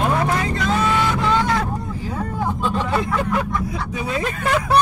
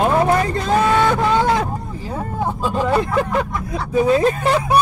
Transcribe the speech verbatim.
Oh my god! Oh, yeah! The way